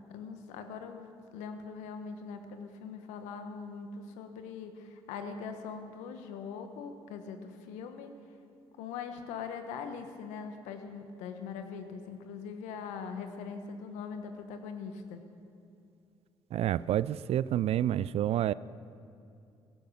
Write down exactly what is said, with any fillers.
Eu não, agora eu lembro realmente, na época do filme, falavam muito sobre a ligação do jogo, quer dizer, do filme, com a história da Alice, né, nos País das Maravilhas, inclusive a referência do nome da protagonista. É, pode ser também, mas ó,